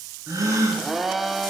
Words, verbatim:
(no speech)